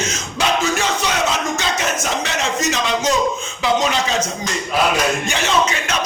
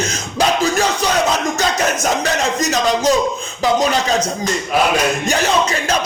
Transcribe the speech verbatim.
Bato nyonso ya banduka kanzambe na vie na bango bamona kanzambe. Amen. Yaya okenda